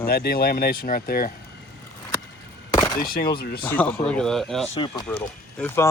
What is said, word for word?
That delamination right there. These shingles are just super oh, brittle. Look at that, yeah. Super brittle.